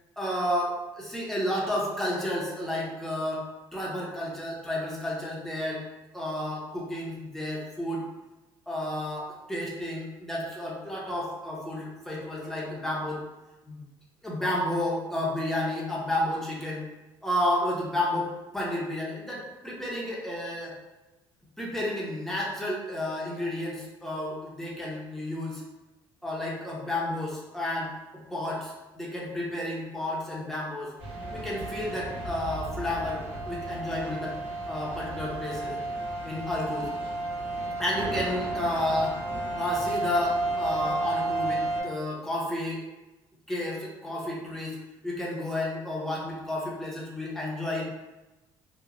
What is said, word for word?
uh, see a lot of cultures like uh, tribal culture, tribal culture, their uh, cooking, their food, uh, tasting. That's a lot of uh, food festivals like bamboo, bamboo uh, biryani, uh, bamboo chicken, uh, or the bamboo paneer biryani. That preparing. Uh, preparing natural uh, ingredients uh, they can use uh, like uh, bamboos and pots. They can preparing pots and bamboos. We can feel that uh, flavor with enjoyment in that uh, particular places in Argu. And you can uh, uh, see the uh, Argu with uh, coffee caves, coffee trees. You can go and uh, walk with coffee places. We enjoy